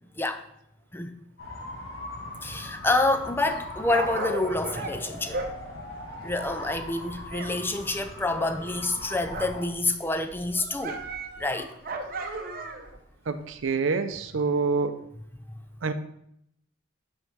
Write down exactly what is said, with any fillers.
Yeah. Uh, but what about the role of relationship? Re- um, I mean, relationship probably strengthen these qualities too, right? Okay, so I'm